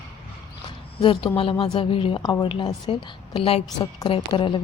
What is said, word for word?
जर तुम्हाला माझा व्हिडिओ आवडला असेल तर लाईक सबस्क्राईब करायला